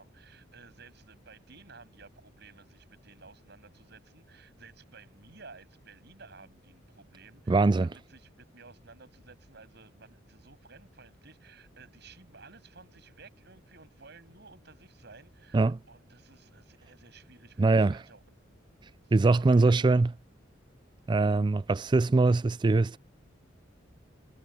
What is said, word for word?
Äh, selbst äh, bei denen haben die ja Probleme, sich mit denen auseinanderzusetzen. Selbst bei mir als Berliner haben die ein Problem, Wahnsinn. Mit sich mit mir auseinanderzusetzen. Also man ist so fremdfeindlich. Äh, die schieben alles von sich weg irgendwie und wollen nur unter sich sein. Ja. Und das ist äh, sehr, sehr schwierig. Naja, wie sagt man so schön? Ähm, Rassismus ist die höchste